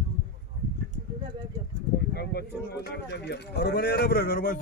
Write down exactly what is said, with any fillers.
Arabanı yere bırak, arabayı